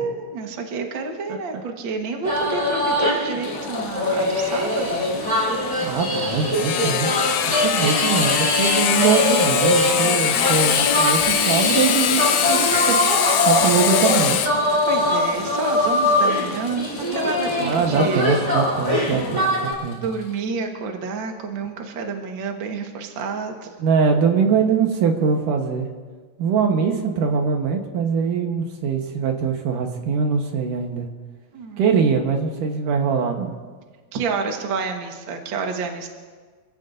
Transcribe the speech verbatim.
É, só que aí eu quero ver, né, porque nem vou poder aproveitar direito a do sábado. Ah, vai, vai, vai. É mesmo, né, que não esse sábado a gente aproveita mais. Pois é, só às onze da manhã não tem nada Ah, dá tempo, dá tempo, dá de tempo, dá tempo. dormir, acordar, comer um café da manhã bem reforçado. Né, domingo eu ainda não sei o que eu vou fazer. Vou à missa, provavelmente, mas aí não sei se vai ter um churrasquinho, eu não sei ainda. Queria, mas não sei se vai rolar, não. Que horas tu vai à missa? Que horas é a missa?